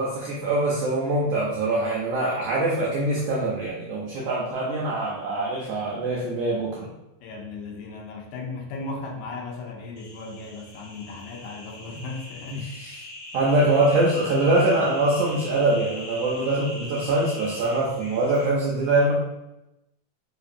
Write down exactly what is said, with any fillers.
سخيف أوي بس هو ممتع بصراحة يعني أنا عارف أكني سكانر يعني لو مشيت على البتاع دي أنا هبقى عارفها مية في المية بكرة. يا ابن الذين، انا محتاج محتاج مخك معايا مثلا ايه الاسبوع الجاي، بس عندي امتحانات عايز اظبط نفسي يعني. عندك مواد حفظ، خلي بالك أنا أنا أصلا مش أدبي يعني، أنا برضه داخل كمبيوتر ساينس بس أنا في مواد الحفظ دي دايما